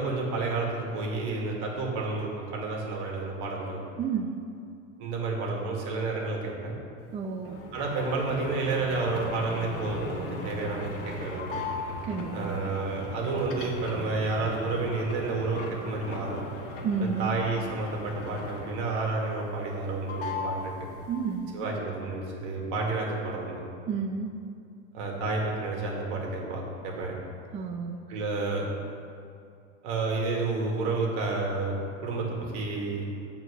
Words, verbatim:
கொஞ்சம் பழைய காலத்துக்கு போயி, இந்த தத்துவ பாடல்கள் கண்ணதாசன் அவர் எழுதின பாடல்கள். ம். இந்த மாரி பாடல்கள் சில நேரங்கள்ல கேட்பேன். ஓ! ஆனா பெரும்பாலும் பார்த்தீங்கன்னா, இளையராஜா அவரோட பாடல்களே போதும். நிறைய நாட்கள் கேட்கறது. ஆ கண்டிப்பா. அதுவும் வந்து இப்ப நம்ம யாராவது உறவின் எந்தெந்த உறவுக்கு ஏத்த மாரி மாறும். இந்த ம். தாய் சம்மந்தப்பட்ட பாட்டு அப்டின்னா, "ஆராரிரோ பாடினாரோன்னு" சொல்லி ஒரு பாட்டு இருக்கு. ம். சிவாஜி படத்துல நடிச்சது. பாண்டியராஜன் படத்துல. ம். அ தாய பத்தி நெனச்சா அந்த பாட்டு கேட்பா கேட்பேன். ஓ! இல்ல அ இதே இது உறவு க குடும்பத்த பத்தி